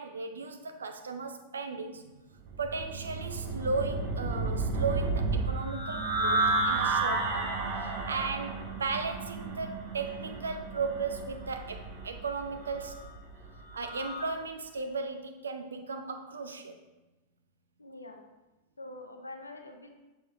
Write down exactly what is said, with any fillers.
reduce the customer spendings, potentially slowing uh, slowing the economical growth in a short term, and balancing the technical progress with the e- economical s- uh, employment stability can become a crucial. Yeah. So when I we